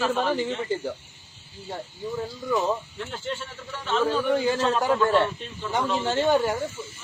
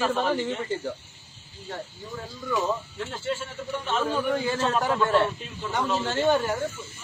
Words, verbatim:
ನಿಮಗೆ ಬಿಟ್ಟಿದ್ದು. ಈಗ ಇವರೆಲ್ಲರೂ ನನ್ನ ಸ್ಟೇಷನ್ ಹತ್ರ ಏನ್ ಹೇಳ್ತಾರೆ ಬೇರೆ, ನಮ್ಗೆ ಅನಿವಾರ್ಯ ಆದ್ರೆ